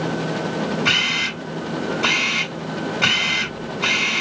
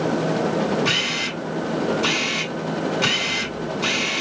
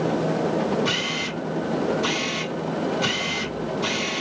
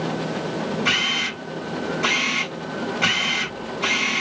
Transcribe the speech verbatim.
(no speech)